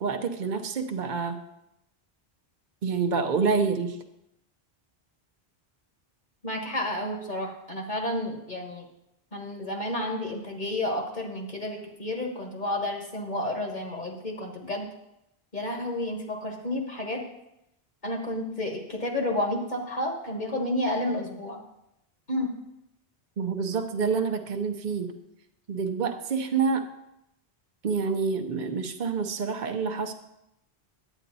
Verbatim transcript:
وقتك لنفسك بقى يعني بقى قليل. معاك حق قوي بصراحة. أنا فعلا يعني كان زمان عندي إنتاجية أكتر من كده بكتير، كنت بقعد أرسم وأقرأ زي ما قلتي، كنت بجد يا لهوي انت فكرتني بحاجات. أنا كنت الكتاب الربعمية صفحة كان بياخد مني أقل من أسبوع. ما هو بالظبط ده اللي انا بتكلم فيه. دلوقتي احنا يعني م- مش فاهمة الصراحة ايه اللي حصل.